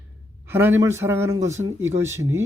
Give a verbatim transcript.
하나님을 사랑하는 것은 이것이니